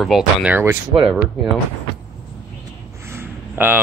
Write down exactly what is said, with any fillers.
Volt on there, which whatever, you know. Um,